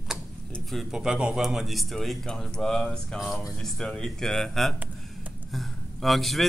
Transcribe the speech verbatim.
Et puis, pour pas qu'on voit mon historique quand je bosse, quand mon historique... Euh, hein? Donc, je vais